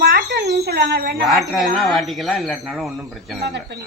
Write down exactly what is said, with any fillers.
வாட்டணும்னு சொல்லுவாங்க. வாட்டறதுனா வாட்டிக்கலாம், இல்லாட்டனாலும் ஒன்றும் பிரச்சனை இல்லை.